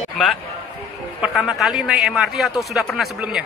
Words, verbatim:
Mbak, pertama kali naik M R T atau sudah pernah sebelumnya?